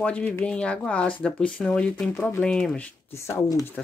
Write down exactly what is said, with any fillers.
pode viver em água ácida, pois senão ele tem problemas de saúde, tá?